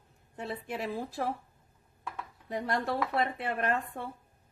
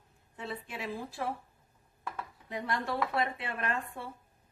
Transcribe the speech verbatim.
Se les quiere mucho. Les mando un fuerte abrazo.